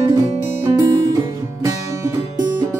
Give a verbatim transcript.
(no speech)